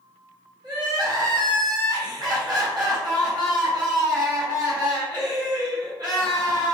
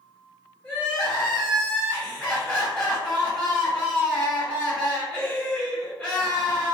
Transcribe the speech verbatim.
(no speech)